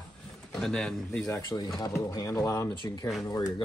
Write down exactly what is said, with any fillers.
And then these actually have a little handle on them that you can carry them where you're going.